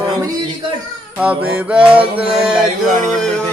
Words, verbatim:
Happy birthday to you.